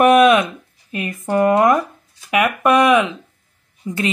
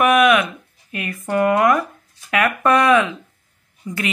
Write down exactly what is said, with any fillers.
apple. A for apple. Green